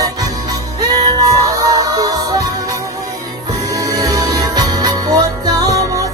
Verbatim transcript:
ila la kisasa. What